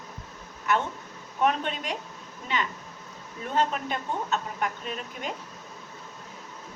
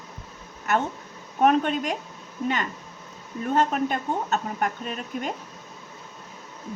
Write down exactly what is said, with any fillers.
आउ कौन करिवे ना लुहा कंटा को आपण पाखरे रखिबे